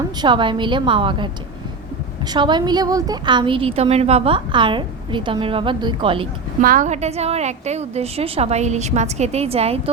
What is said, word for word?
সবাই মিলে মাওয়া ঘাটে। সবাই মিলে বলতে আমি, রিতমের বাবা আর রিতমের বাবার দুই কলিগ। মাওয়া ঘাটে যাওয়ার একটাই উদ্দেশ্য, সবাই ইলিশ মাছ খেতেই যায়। তো